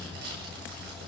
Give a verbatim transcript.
(no speech)